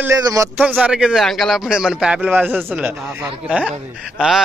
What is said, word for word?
లేదు మొత్తం సరికి అంకల్ అప్పుడు మన పేపల్ వాసెస్